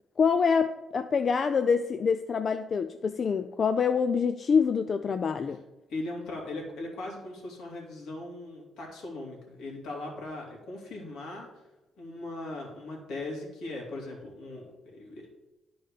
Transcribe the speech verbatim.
Qual é a a pegada desse desse trabalho teu? Tipo assim, qual é o objetivo do teu trabalho? Ele é um tra... ele é, ele é quase como se fosse uma revisão taxonômica. Ele está lá para confirmar uma, uma tese que é, por exemplo, um,